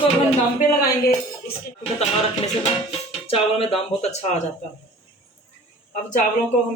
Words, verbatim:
तो अब हम दम पे लगाएंगे। इसके तवा रखने से ना चावलों में दम बहुत अच्छा आ जाता है। अब चावलों को हम